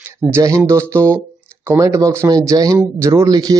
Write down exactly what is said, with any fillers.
जय हिंद दोस्तों। Comment box में जय हिंद जरूर लिखिए।